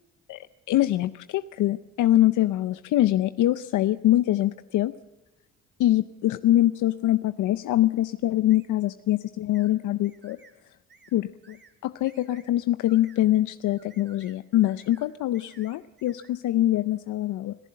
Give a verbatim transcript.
Imagina, porque é que ela não teve aulas? Porque imagina, eu sei de muita gente que teve e mesmo pessoas que foram para a creche. Há uma creche aqui da minha casa, as crianças estiveram a brincar o dia todo. Porque, ok, que agora estamos um bocadinho dependentes da tecnologia, mas enquanto há luz solar, eles conseguem ver na sala de aula.